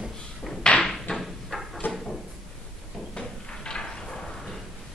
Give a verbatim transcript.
(no speech)